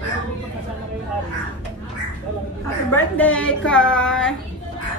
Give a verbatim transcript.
Happy birthday, Car!